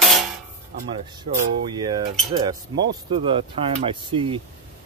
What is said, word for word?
I'm going to show you this. Most of the time I see